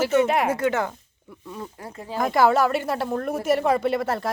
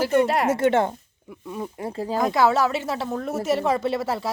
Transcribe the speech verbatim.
അവള് അവിടെ ഇരുന്നോട്ടെ, മുള്ളു കുത്തിയാലും കുഴപ്പമില്ല. തൽക്കാലം